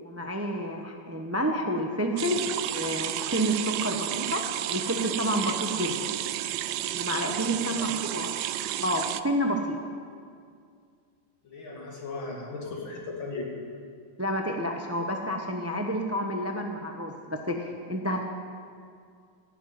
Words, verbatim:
ومعاه الملح والفلفل وسن السكر بسيطه، والفلفل طبعا بسيط جدا، ومعلقتين سمنه بسيطه، اه سن بسيط. ليه انا حاسس ان هو هندخل في حته تانيه كده. لا ما تقلقش، هو بس عشان يعادل طعم اللبن مع الرز بس. انت